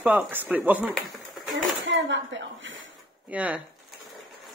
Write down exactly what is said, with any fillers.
Box, but it wasn't. Let me tear that bit off. Yeah.